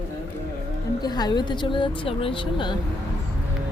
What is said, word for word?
আমি কি হাইওয়েতে চলে যাচ্ছি আমরা ইনশাল্লাহ।